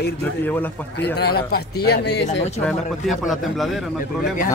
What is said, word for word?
Yo te llevo las pastillas. Trae las pastillas, me dice. Trae las pastillas para la tembladera, no hay problema.